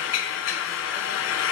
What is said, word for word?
(no speech)